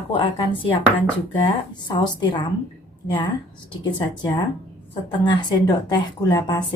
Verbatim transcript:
Aku akan siapkan juga saus tiram ya, sedikit saja, setengah sendok teh gula pasir.